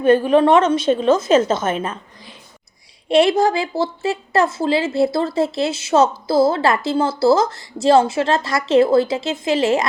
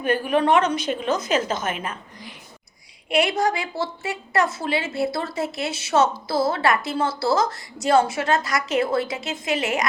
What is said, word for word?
যেগুলো নরম সেগুলো ফেলতে হয় না। এইভাবে প্রত্যেকটা ফুলের ভেতর থেকে শক্ত ডাঁটি মতো যে অংশটা থাকে ওইটাকে ফেলে